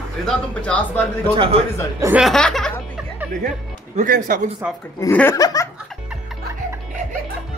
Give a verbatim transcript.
रिदा तुम पचास बार भी दिखाओ कोई रिजल्ट देखें रुके साबुन से साफ करते हैं